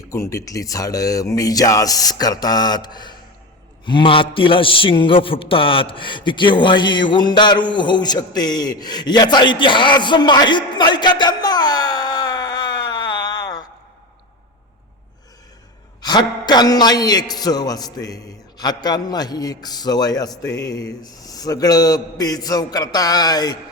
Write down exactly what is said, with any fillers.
कुंडीतली झाडं मिजाज करतात, मातीला शिंग फुटतात, ती केव्हाही उंडारू होऊ शकते. याचा इतिहास माहित नाही का त्यांना? हक्कांनाही एक चव असते, हक्कांनाही एक सवय असते. सगळं बेचव करताय.